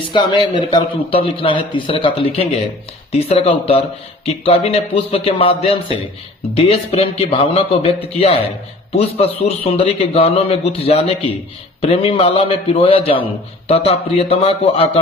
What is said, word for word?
इसका हमें मेरे प्यारों की उत्तर लिखना है। तीसरे का तो लिखेंगे, तीसरे का उत्तर कि कवि ने पुष्प के माध्यम से देश प्रेम की भावना को व्यक्त किया है। पुष्प सुर सुंदरी के गानों में गुथ जाने की प्रेमी माला में पिरोया जाऊं तथा प्रियतमा को आकर्षित